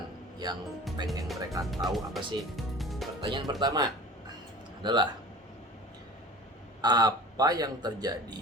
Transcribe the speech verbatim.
yang pengen mereka tahu apa sih? Pertanyaan pertama adalah apa yang terjadi